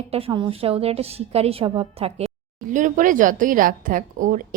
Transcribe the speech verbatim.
একটা সমস্যা, ওদের একটা শিকারী স্বভাব থাকে। বিল্লুর উপরে যতই রাগ থাক, ওর